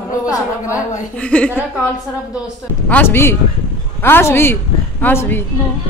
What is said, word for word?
आज भी आज भी आज भी